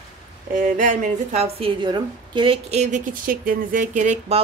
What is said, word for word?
e, vermenizi tavsiye ediyorum. Gerek evdeki çiçeklerinize, gerek bal